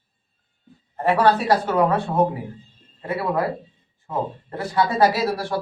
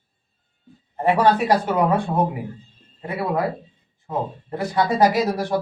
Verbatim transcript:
আর এখন আজকে কাজ করবো আমরা সহগ নিয়ে। এটাকে বলা হয় সহগ, এটা সাথে থাকে দুটো